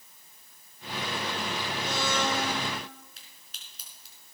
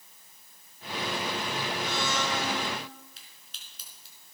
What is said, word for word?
(no speech)